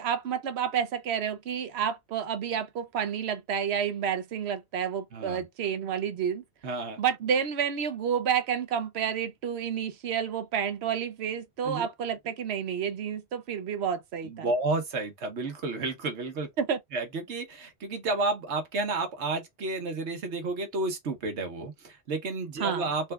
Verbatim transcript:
आप मतलब आप ऐसा कह रहे हो कि आप अभी आपको फनी लगता है या एम्बैरसिंग लगता है वो हाँ, चेन वाली जीन्स, हाँ, but then when you go back and compare it to initial वो पैंट वाली फेज, तो हुँ, आपको लगता है कि नहीं नहीं ये जीन्स तो फिर भी बहुत सही था। बहुत सही था। बिल्कुल, बिल्कुल, बिल्कुल। है क्योंकि क्योंकि जब आप आप क्या है ना आप आज के नज़रिए से देखोगे तो स्टूपिड है वो। लेकिन जब हाँ, आप